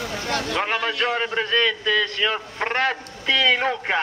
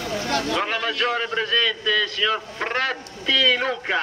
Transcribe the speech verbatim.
Con la maggiore presente il signor Frattini Luca.